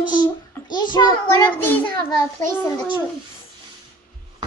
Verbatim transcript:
Each one of these have a place in the tree.